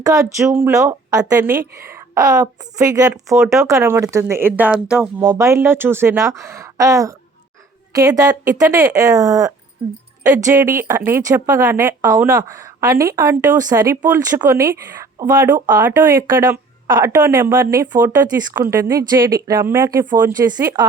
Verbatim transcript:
ఇంకా జూమ్లో అతని ఫిగర్ ఫోటో కనబడుతుంది. దాంతో మొబైల్లో చూసిన కేదార్ ఇతనే జేడి అని చెప్పగానే అవునా అని అంటూ సరిపోల్చుకొని వాడు ఆటో ఎక్కడం, ఆటో నెంబర్ని ఫోటో తీసుకుంటుంది జేడి. రమ్యకి ఫోన్ చేసి